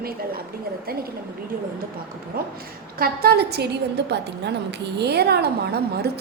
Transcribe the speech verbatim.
உண்மைகள் அப்படிங்கிறத இன்றைக்கி நம்ம வீடியோவில் வந்து பார்க்க போகிறோம். கத்தாழை செடி வந்து பார்த்திங்கன்னா நமக்கு ஏராளமான மருத்துவ